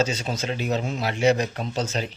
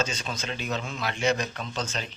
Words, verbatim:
తీసుకొని D worming ಮಾಡಲೇಬೇಕು compulsory.